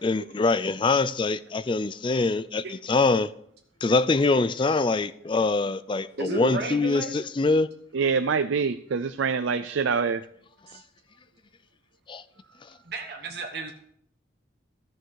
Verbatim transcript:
And right, in hindsight, I can understand at the time because I think he only signed like uh like a one two year six mil. Yeah, it might be because it's raining like shit out here. Damn, is it? Is